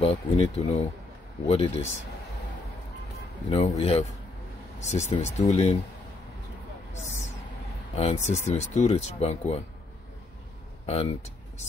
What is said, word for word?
back, we need to know what it is. You know, we have system is tooling and system is storage bank one, and